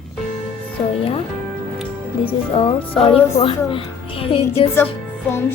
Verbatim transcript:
So yeah, this is all. Sorry also, for sorry, it's just a form